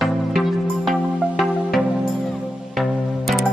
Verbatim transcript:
(no speech)